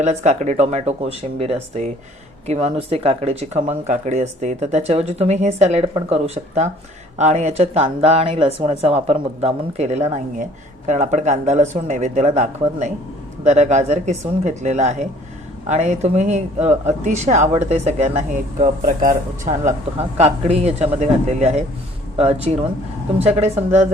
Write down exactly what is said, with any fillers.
त्यालाच काकडी टोमॅटो कोशिंबीर असते किंवा नुसती काकडीची खमंग काकडी असते, तर त्याच्याऐवजी तुम्ही हे सॅलड पण करू शकता. आणि याच्यात कांदा आणि लसूणचा वापर मुद्दामून केलेला नाही आहे, कारण आपण कांदा लसूण नैवेद्याला दाखवत नाही. जरा गाजर किसून घेतलेला आहे आणि तुम्ही अतिशय आवडते सगळ्यांना. हे एक प्रकार छान लागतो हा. काकडी याच्यामध्ये घातलेली आहे चिरून. तुमच्याकडे समजा